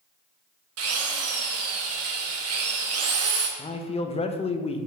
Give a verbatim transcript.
I feel dreadfully weak.